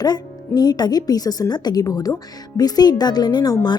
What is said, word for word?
ಬಿಟ್ಟರೆ ನೀಟಾಗಿ ಪೀಸಸನ್ನು ತೆಗಿಬಹುದು. ಬಿಸಿ ಇದ್ದಾಗಲೇ ನಾವು ಮಾರ್ಕ್